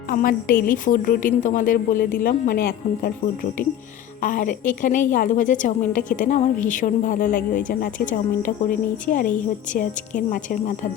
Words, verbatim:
আমার daily food routine তোমাদের বলে দিলাম, মানে এখনকার ফুড রুটিন। আর এখানে এই আলু ভাজা চাউমিনটা খেতে না আমার ভীষণ ভালো লাগে, ওই জন্য আজকে চাউমিনটা করে নিয়েছি। আর এই হচ্ছে আজকের মাছের মাথা